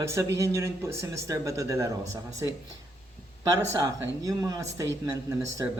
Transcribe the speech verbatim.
Pagsabihin nyo rin po si Mister Bato de la Rosa kasi para sa akin, yung mga statement na Mister